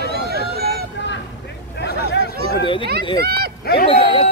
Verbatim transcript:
Ik moet eet, ik moet eet. Ik moet eet.